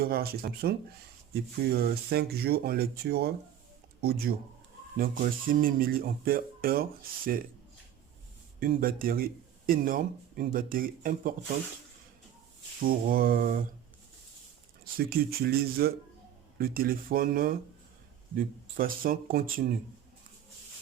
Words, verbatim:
horaire chez Samsung. Et puis euh, cinq jours en lecture audio. Donc euh, six mille milliampères heure, c'est une batterie énorme, une batterie importante pour euh, ceux qui utilisent le téléphone de façon continue.